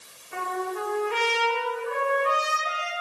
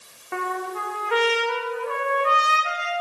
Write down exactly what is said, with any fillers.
(no speech)